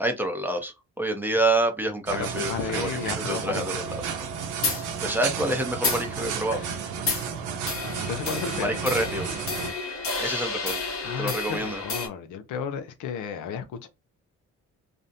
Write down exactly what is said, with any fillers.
Hay en todos los lados. Hoy en día pillas un camión, pillas un frigorífico y te lo traes a todos lados. ¿Pero sabes cuál es el mejor marisco que he probado? Marisco regio. Ese es el mejor. Te lo recomiendo. Yo el peor es que había escuchado